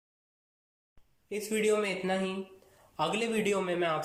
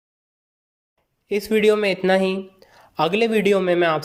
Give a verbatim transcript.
इस वीडियो में इतना ही। अगले वीडियो में मैं आप